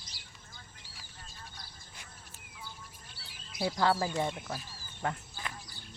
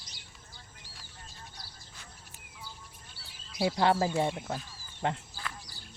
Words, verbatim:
ให้ภาพบรรยายไปก่อนไป